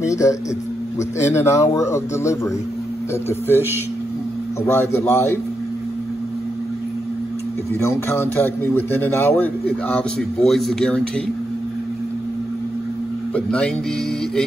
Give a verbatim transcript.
me that it, within an hour of delivery that the fish arrived alive. If you don't contact me within an hour, it obviously voids the guarantee. But ninety-eight